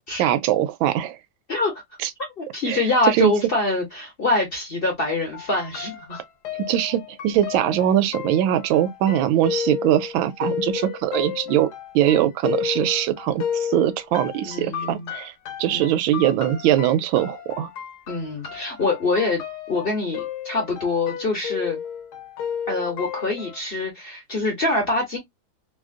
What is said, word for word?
亚洲饭，披着亚洲饭外皮的白人饭是吗？就是一些假装的什么亚洲饭呀、墨西哥饭，反正就是可能也是有，也有可能是食堂自创的一些饭，嗯、就是就是也能也能存活。嗯，我我也我跟你差不多，就是呃，我可以吃，就是正儿八经